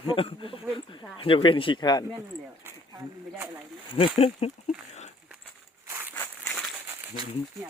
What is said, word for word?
ยกเว้นขี้ข้านยกเว้นขี้ข้านแม่นแล้วขี้ข้านไม่ได้อะไรเนี่ย